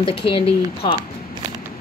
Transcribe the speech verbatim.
the candy pop.